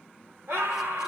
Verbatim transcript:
(no speech)